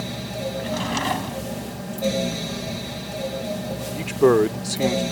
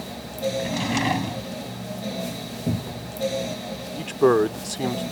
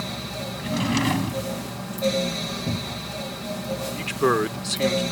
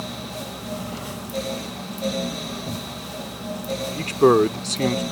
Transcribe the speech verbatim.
Each bird seems